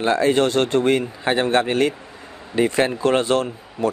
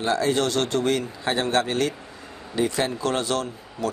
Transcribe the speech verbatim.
là Azosotubin hai trăm gam trên lít, Defense Corazon một